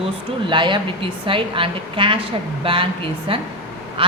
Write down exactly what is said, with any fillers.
goes to liability side and cash at bank is an